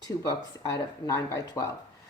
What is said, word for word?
two books out of nine by twelve.